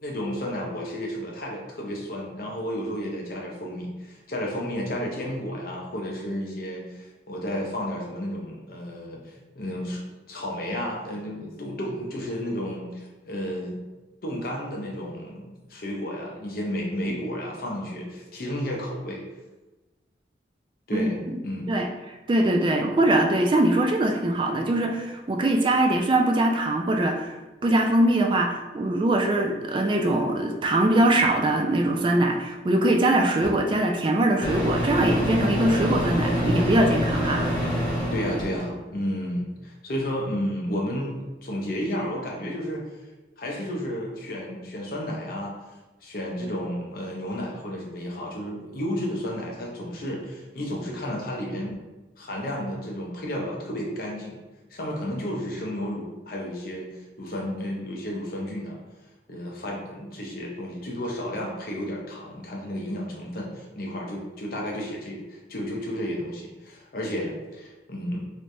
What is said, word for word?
那种酸奶我其实也吃不了，太特别酸。然后我有时候也得加点蜂蜜，加点蜂蜜，加点坚果呀，或者是一些我再放点什么那种呃那种草莓啊，呃冻冻就是那种呃冻干的那种水果呀，一些莓莓果呀放进去，提升一下口味。对，嗯，嗯，对对对对，或者对，像你说这个挺好的，就是我可以加一点，虽然不加糖或者不加蜂蜜的话，我如果是呃那种呃糖比较少的那种酸奶，我就可以加点水果，加点甜味儿的水果，这样也变成一个水果酸奶，也比较健康哈。对呀，对呀，嗯，所以说，嗯，我们总结一下儿我感觉就是还是就是选选酸奶啊，选这种呃牛奶或者什么也好，就是优质的酸奶，它总是你总是看到它里边含量的这种配料表特别干净，上面可能就是生牛乳，还有一些乳酸，呃，有一些乳酸菌啊，呃，发这些东西，最多少量配有点儿糖，你看它那个营养成分那块儿就就大概就写这就就就这些东西，而且。嗯，